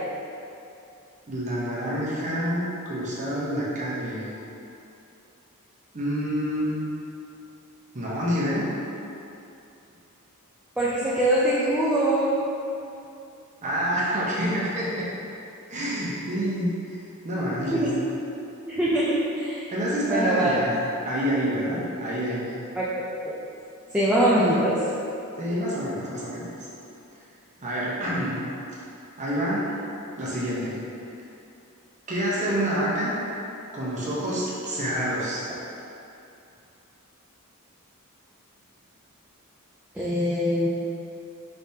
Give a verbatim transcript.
Naranja cruzado en la calle. Mm, no, ni idea. Porque se quedó desnudo. Ah, ok, ok. Sí, no manches. Pero eso Bueno, vale. está ahí, ahí, ¿verdad? Ahí, ahí. Ok. Sí, más o menos. Sí, más o menos, más o menos. A ver, ahí va la siguiente. ¿Qué hace una vaca con los ojos cerrados? Eh,